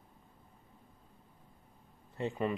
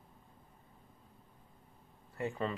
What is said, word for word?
هيك ممتاز.